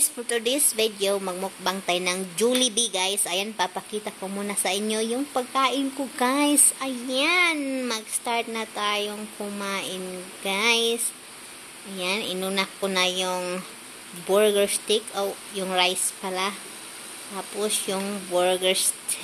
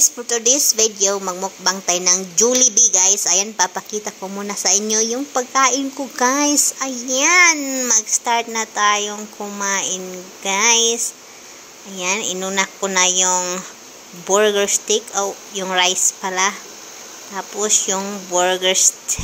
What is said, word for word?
For today's video, magmukbang tayo ng Jollibee, guys. Ayan, papakita ko muna sa inyo yung pagkain ko, guys. Ayan, mag-start na tayong kumain, guys. Ayan, inunak ko na yung burger stick. Oh, yung rice pala. Tapos yung burger stick.